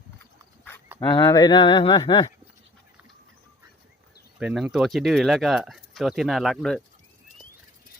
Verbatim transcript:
มามาไปนะมามามาเป็นทั้งตัวขี้ดื้อแล้วก็ตัวที่น่ารักด้วย